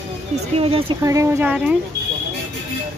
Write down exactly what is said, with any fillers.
इसकी वजह से खड़े हो जा रहे हैं।